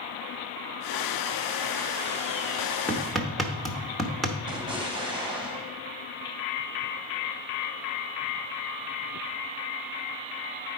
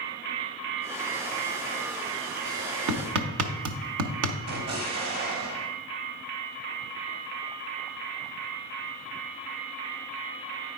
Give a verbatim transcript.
(no speech)